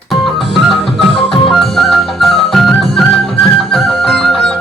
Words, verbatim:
(no speech)